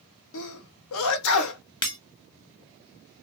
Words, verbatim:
(no speech)